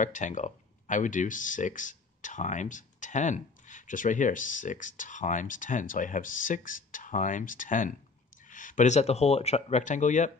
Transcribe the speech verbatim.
rectangle, I would do six times ten. Just right here, six times ten. So I have six times ten. But is that the whole rectangle yet?